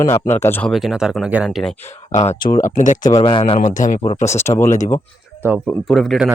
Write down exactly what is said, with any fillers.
না আপনার কাজ হবে কিনা তার কোনো গ্যারান্টি নাই। চুর আপনি দেখতে পারবেন আয়নার মধ্যে, আমি পুরো প্রসেসটা বলে দিব। তো পুরো ভিডিওটা